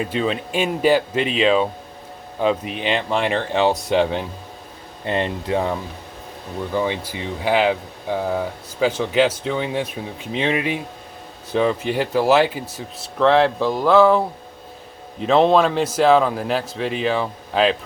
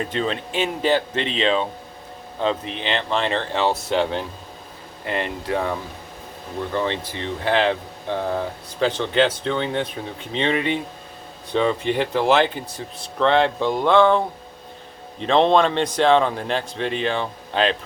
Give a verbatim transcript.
do an in-depth video of the Antminer L seven, and um, we're going to have uh, special guests doing this from the community. So if you hit the like and subscribe below, you don't want to miss out on the next video. I appreciate